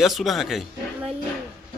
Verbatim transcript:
Ya suna haka yi? Mani.